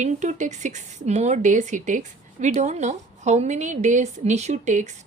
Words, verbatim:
Pintu takes six more days he takes. We don't know how many days Nishu takes